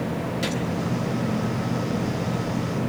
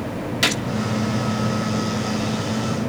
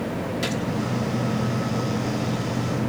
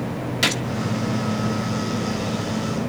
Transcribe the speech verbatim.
(no speech)